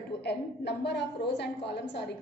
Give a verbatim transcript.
to n, number of rows and columns are equal